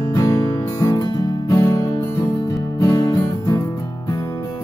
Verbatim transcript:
(no speech)